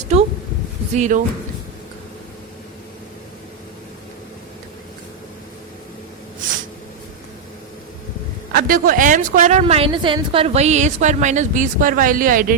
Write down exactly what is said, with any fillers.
to zero. अब देखो M square और माइनस एन स्क्वायर वही ए स्क्वायर माइनस बी स्क्वायर वाली आइडेंटिटी